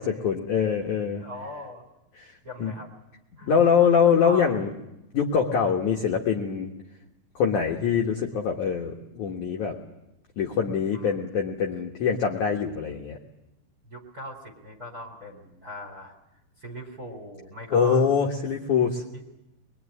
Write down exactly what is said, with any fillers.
สกุลเออเอออ๋อยังไงครับแล้วแล้วแล้วแล้วอย่างยุคเก่าๆมีศิลปินคนไหนที่รู้สึกว่าแบบเออวงนี้แบบหรือคนนี้เป็นเป็นเป็นที่ยังจำได้อยู่อะไรอย่างเงี้ยยุคเก้าสิบนี่ก็ต้องเป็นอ่าซิลลี่ฟูลไม่ก็โอ้ซิลลี่ฟูล